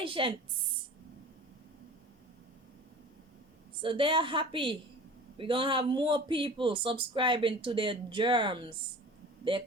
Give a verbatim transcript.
patients. So they are happy. We're going to have more people subscribing to their germs, their